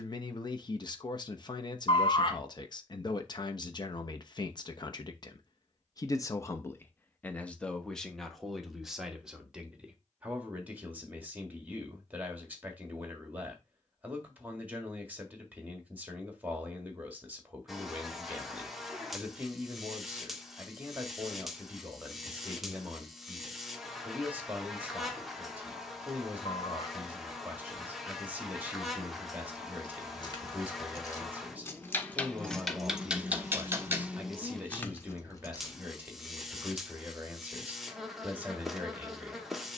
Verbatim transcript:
Minimally, he discoursed on finance and Russian politics, and though at times the general made feints to contradict him, he did so humbly, and as though wishing not wholly to lose sight of his own dignity. However ridiculous it may seem to you that I was expecting to win at roulette, I look upon the generally accepted opinion concerning the folly and the grossness of hoping to win at gambling as a thing even more absurd. I began by pulling out fifty gulden and staking them on even. The wheel spun and stopped at fourteen. Tilly was not at all pleased with my questions. I could see that she was doing her best to irritate me with the brusquerie of her answers. Tilly was not at all pleased with my questions. I could see that she was doing her best to irritate me with the brusquerie of her answers. Thus I was very angry.